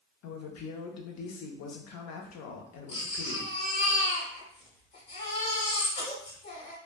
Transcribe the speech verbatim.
However, Piero de' Medici wasn't come after all, and it was a pity.